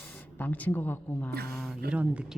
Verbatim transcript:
망친 것 같고 막 이런 느낌